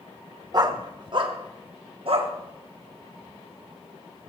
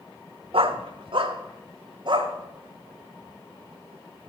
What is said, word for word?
(no speech)